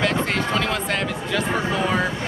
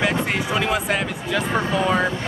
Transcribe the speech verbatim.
Backstage, twenty-one Savage just performed.